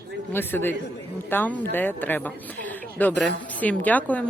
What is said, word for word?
Ми сидимо там, де треба. Добре, всім дякуємо.